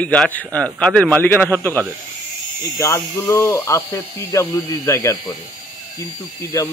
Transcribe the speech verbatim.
এই গাছ কাদের মালিকানা সত্ত্ব কাদের? এই গাছগুলো আছে পিডব্লিউডির জায়গার পরে, কিন্তু পিডব্লিউ